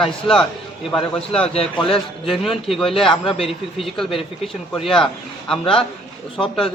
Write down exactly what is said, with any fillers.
আইসলা এবারে কইসলা যে college genuine ঠিক হইলে আমরা ভেরিফি ফিজিক্যাল ভেরিফিকেশন করিয়া আমরা সবটা